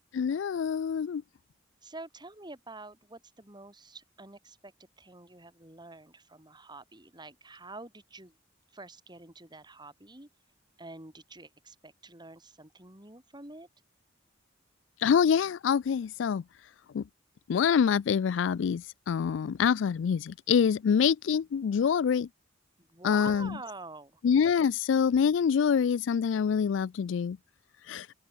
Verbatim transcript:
Hello. So tell me about what's the most unexpected thing you have learned from a hobby? Like, how did you first get into that hobby? And did you expect to learn something new from it? Oh yeah. Okay. So w- one of my favorite hobbies, um, outside of music, is making jewelry. Um, Wow. yeah. So making jewelry is something I really love to do.